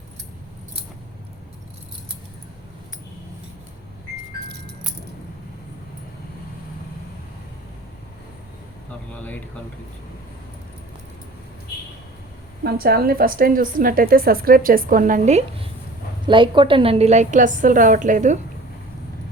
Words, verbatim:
Light colour ఇచ్చి మన ఛానల్ని ఫస్ట్ టైం చూస్తున్నట్టయితే సబ్స్క్రైబ్ చేసుకోండి, లైక్ కొట్టండి. లైక్ అస్సలు రావట్లేదు.